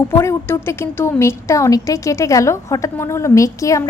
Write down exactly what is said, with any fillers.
উপরে উঠতে উঠতে কিন্তু মেঘটা অনেকটাই কেটে গেল। হঠাৎ মনে হলো মেঘ কি আমরা